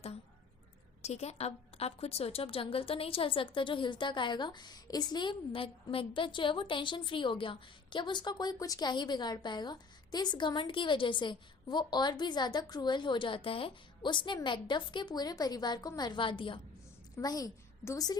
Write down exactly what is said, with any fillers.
सकता। ठीक है, अब आप खुद सोचो, अब जंगल तो नहीं चल सकता जो हिल तक आएगा, इसलिए मैकबेथ जो है वो टेंशन फ्री हो गया कि अब उसका कोई कुछ क्या ही बिगाड़ पाएगा। तो इस घमंड की वजह से वो और भी ज़्यादा क्रूअल हो जाता है, उसने मैकडफ के पूरे परिवार को मरवा दिया। वहीं दूसरी